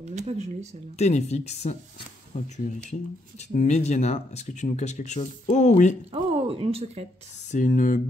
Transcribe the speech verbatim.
Même pas que je l'ai celle-là. Ténéfix. Oh, tu vérifies. Médiana, est-ce que tu nous caches quelque chose? Oh oui. Oh, une secrète. C'est une